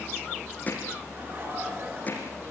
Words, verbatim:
(no speech)